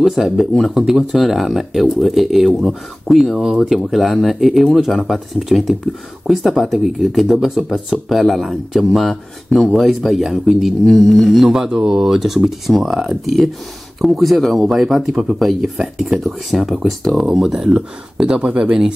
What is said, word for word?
Questa sarebbe una continuazione dell'A N E uno. Qui notiamo che l'A N E uno c'è una parte semplicemente in più. Questa parte qui che, che dovrebbe essere pezzo per la lancia, ma non vorrei sbagliarmi, quindi non vado già subitissimo a dire. Comunque sia, troviamo varie parti proprio per gli effetti, credo che sia per questo modello. Vedrò poi per benissimo.